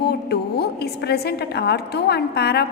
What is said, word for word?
O two is present at ortho and para